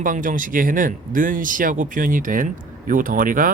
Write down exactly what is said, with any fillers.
방정식의 해는 는 시하고 표현이 된 요 덩어리가